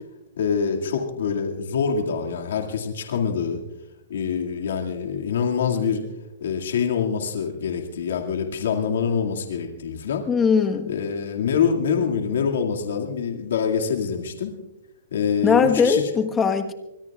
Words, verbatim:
Ee, çok böyle zor bir dağ, yani herkesin çıkamadığı, e, yani inanılmaz bir e, şeyin olması gerektiği, yani böyle planlamanın olması gerektiği falan. Hmm. Ee, Meru, Meru muydu? Meru olması lazım. Bir belgesel izlemiştim. Ee, üç Nerede kişi bu kain?